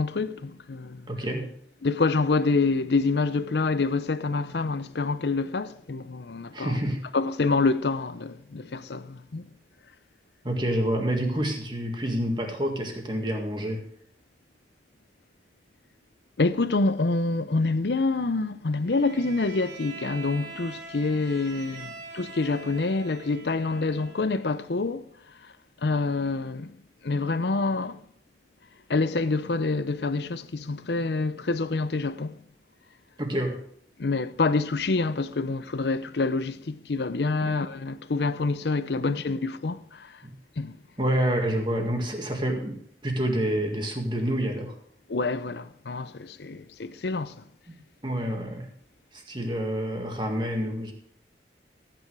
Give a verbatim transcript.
truc. Donc, euh, Ok. des fois, j'envoie des, des images de plats et des recettes à ma femme en espérant qu'elle le fasse. Mais bon, on n'a pas, on n'a pas forcément le temps de, de faire ça. Ok, je vois. Mais du coup, si tu cuisines pas trop, qu'est-ce que t'aimes bien manger? Bah écoute, on, on- on aime bien, on aime bien la cuisine asiatique, hein, donc tout ce qui est, tout ce qui est japonais, la cuisine thaïlandaise, on connaît pas trop, euh, mais vraiment, elle essaye deux fois de, de faire des choses qui sont très, très orientées Japon, Ok, ouais. mais pas des sushis, hein, parce que bon, il faudrait toute la logistique qui va bien, euh, trouver un fournisseur avec la bonne chaîne du froid. Ouais, ouais, je vois. Donc c'est- ça fait plutôt des, des soupes de nouilles alors. Ouais, voilà, non, c'est c'est- c'est excellent ça. Ouais, ouais, ouais. Style euh, ramen ou...